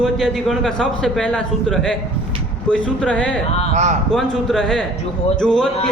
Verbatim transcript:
अत्याधि गण का सबसे पहला सूत्र है, कोई सूत्र है? हाँ। कौन सूत्र है? जुहोत्यादि